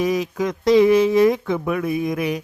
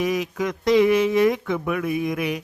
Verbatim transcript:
एक ते एक बड़ी रे।